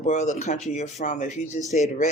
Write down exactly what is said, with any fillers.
world or country you're from, if you just said red